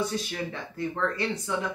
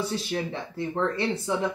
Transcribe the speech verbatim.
position that they were in. So the